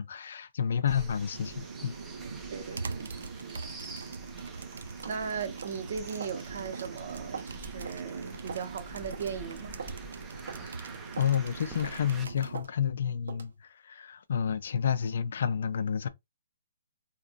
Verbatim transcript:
就没办法的事情。对对。那你最近有看什么就是比较好看的电影吗？哦，我最近看了一些好看的电影，呃，前段时间看的那个哪吒